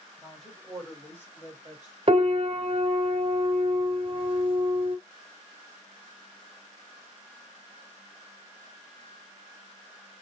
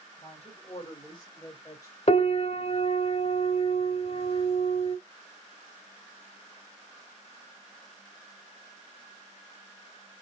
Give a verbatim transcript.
counted orderly split. That's